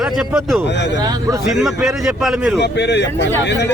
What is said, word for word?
అలా చెప్పొద్దు. ఇప్పుడు సినిమా పేరే చెప్పాలి మీరు.